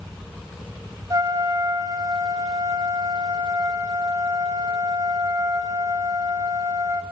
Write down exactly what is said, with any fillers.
(no speech)